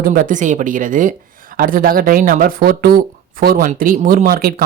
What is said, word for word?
ரத்து செய்யப்படுகிறது. அடுத்ததாக train number four two four one three Moore market